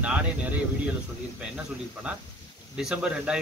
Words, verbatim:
நானே நிறைய வீடியோவில் சொல்லியிருப்பேன். என்ன சொல்லியிருப்பேன்னா, டிசம்பர் ரெண்டாயிரத்தி